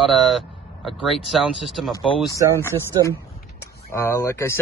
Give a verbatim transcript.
Got a, a great sound system, a Bose sound system. Uh, like I said,